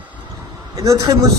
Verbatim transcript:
Et notre émotion